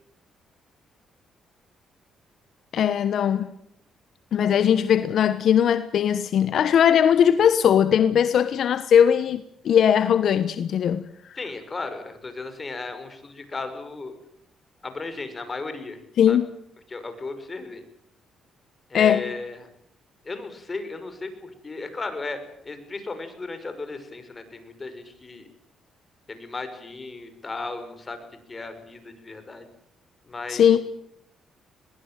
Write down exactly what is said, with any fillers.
É, não. Mas aí a gente vê que aqui não é bem assim. Acho que varia muito de pessoa. Tem pessoa que já nasceu e, e é arrogante, entendeu? Sim, é claro. Eu tô dizendo assim, é um estudo de caso abrangente, na maioria, sabe? Sim. Porque é o que eu observei. É. É, eu não sei, eu não sei porquê. É claro, é, é, principalmente durante a adolescência, né? Tem muita gente que, que é mimadinho e tal, não sabe o que que é a vida de verdade. Mas Sim.